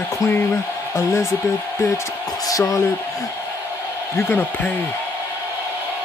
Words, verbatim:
Queen Elizabeth, bitch, Charlotte, you're gonna pay.